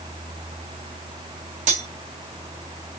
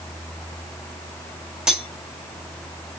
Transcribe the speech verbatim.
(no speech)